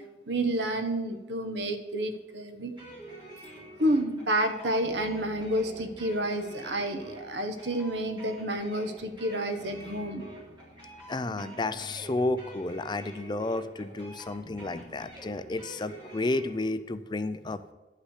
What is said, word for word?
We learn to make great curry. Hmm, pad thai and mango sticky rice. I I still make that mango sticky rice at home. Ah, that's so cool. I'd love to do something like that. Uh, it's a great way to bring up